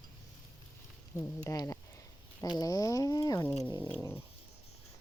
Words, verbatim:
ได้ละได้แล้วนี่นี่นี่